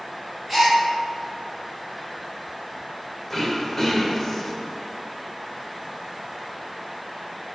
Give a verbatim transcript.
(no speech)